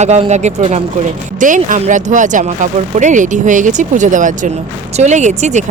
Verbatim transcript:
গঙ্গাকে প্রণাম করে দেন আমরা ধোয়া জামা কাপড় পরে রেডি হয়ে গেছি পুজো দেওয়ার জন্য। চলে গেছি যেখানে